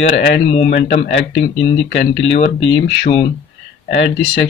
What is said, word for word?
and momentum acting in the cantilever beam shown at the section